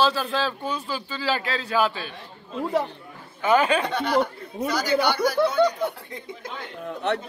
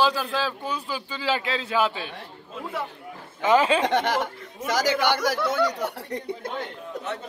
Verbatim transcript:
master साहब कुछ तो दुनिया केरी जाते सादे कागज कौन ही तो